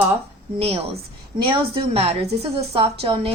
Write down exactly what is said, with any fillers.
Off nails. Nails do matter. This is a soft gel nail.